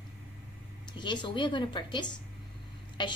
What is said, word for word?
Okay, so we are going to practice.